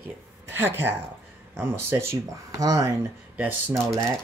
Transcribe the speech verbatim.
Get Pacow. I'm gonna set you behind that Snorlax.